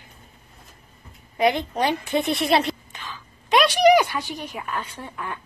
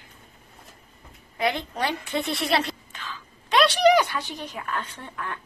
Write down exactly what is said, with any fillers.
Ready? One, two, three. She's gonna pee. There she is. How'd she get here? Actually, I